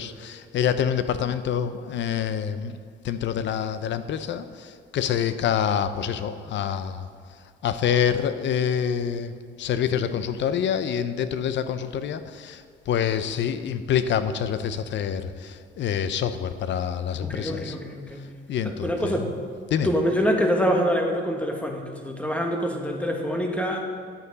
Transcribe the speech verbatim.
Ella tiene un departamento eh, dentro de la, de la empresa que se dedica, pues eso, a, a hacer eh, servicios de consultoría, y dentro de esa consultoría, pues sí, implica muchas veces hacer eh, software para las empresas. Okay, okay, okay. Y entonces, una cosa, dime. Tú me mencionas que estás trabajando con Telefónica. Tú trabajas en consultoría telefónica